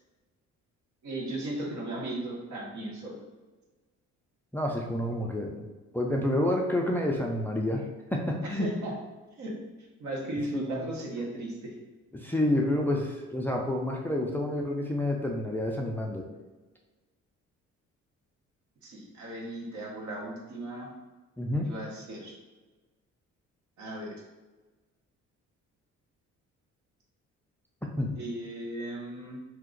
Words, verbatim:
Eh, yo siento que no me va viendo tan bien solo. No, sí, es que uno como que, pues en primer lugar creo que me desanimaría. Más que disfrutarlo sería triste. Sí, yo creo que pues, o sea, por más que le guste a uno, yo creo que sí me terminaría desanimando. Sí, a ver, y te hago la última. ¿Qué Ujú. va a ser? A ver. em,